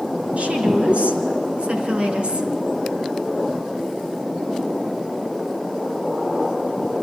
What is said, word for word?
"She does," said Philetus.